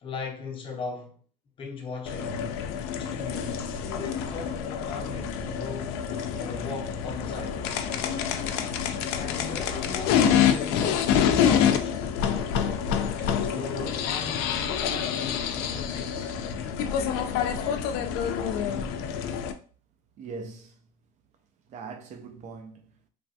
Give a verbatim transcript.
Like instead of binge watching T V, even just the family can go for a walk outside. And you know, most of the days so I see different things. Ti possono fare foto dentro il museo. Yes, that's a good point.